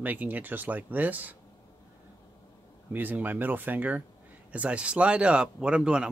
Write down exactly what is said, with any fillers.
making it just like this. I'm using my middle finger. As I slide up, what I'm doing, I'm